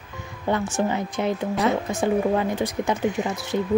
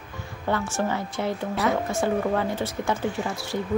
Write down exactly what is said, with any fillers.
Langsung aja hitung keseluruhan itu sekitar tujuh ratus ribu.